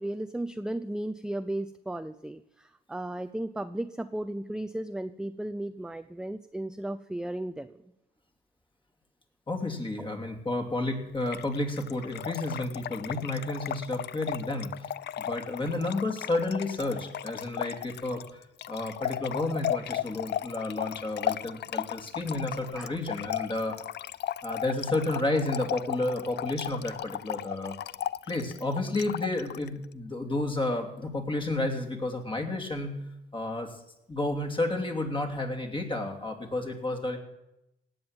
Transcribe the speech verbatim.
Realism shouldn't mean fear based policy. Uh, I think public support increases when people meet migrants instead of fearing them. Obviously, I mean, pu- public, uh, public support increases when people meet migrants instead of fearing them. But when the numbers suddenly surge, as in like if a, uh particular government wants to lo- la- launch a welfare, welfare scheme in a certain region, and uh, uh, there's a certain rise in the popular population of that particular uh, place. Obviously, if, they, if th- those uh, the population rises because of migration, uh, s- government certainly would not have any data uh, because it was the